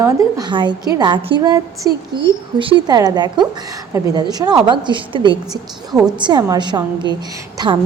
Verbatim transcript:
আমাদের ভাইকে রাখি বাঁধছে, কি খুশি তারা দেখো। আর বেদান্ত শোনা অবাক দৃষ্টিতে দেখছে কি হচ্ছে আমার সঙ্গে। ঠাম